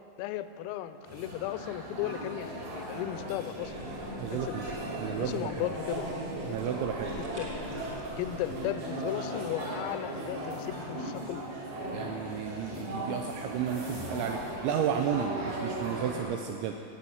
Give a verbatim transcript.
لا هي بطريقه متخلفه، ده اصلا المفروض هو اللي كان ليه المستقبل اصلا. اسمه عمران كده. انا الواد ده بحبه جدا، ده بالنسبه لي اصلا هو اعلى اداء تمثيل في المسلسل كله. يعني دي اصح جمله ممكن تتقال عليه. لا هو عموما مش في المسلسل بس بجد.